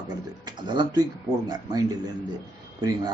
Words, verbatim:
பார்க்குறது அதெல்லாம் தூக்கி போடுங்க மைண்டிலேருந்து, புரியுங்களா?